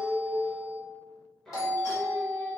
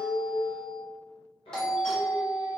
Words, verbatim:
(no speech)